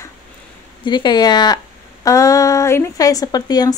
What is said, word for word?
Jadi kayak uh, ini kayak seperti yang